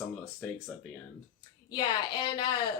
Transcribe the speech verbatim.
some of the stakes at the end. Yeah, and uh,